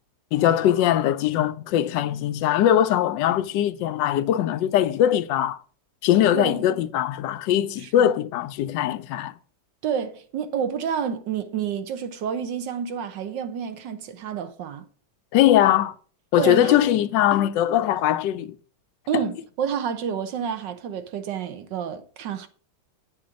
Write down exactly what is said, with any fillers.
比较推荐的几种可以看郁金香，因为我想我们要是去一天吧，也不可能就在一个地方停留在一个地方，是吧？可以几个地方去看一看。对你，我不知道你你就是除了郁金香之外，还愿不愿意看其他的花？可以呀，我觉得对，就是一趟那个渥太华之旅。嗯，渥太华之旅，我现在还特别推荐一个看海。